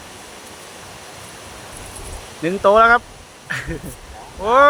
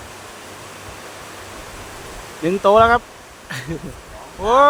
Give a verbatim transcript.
หนึ่งโตแล้วครับโอ้